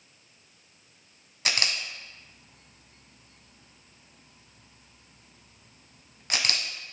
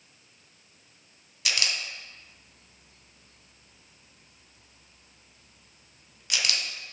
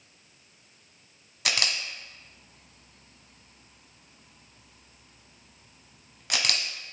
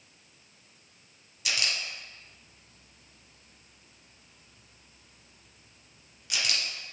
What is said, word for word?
(no speech)